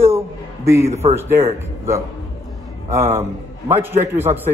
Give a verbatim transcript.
Will be the first Derek, though. Um, my trajectory is not the same.